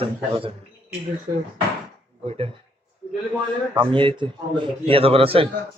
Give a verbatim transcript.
আমি পেঁয়াজ আছে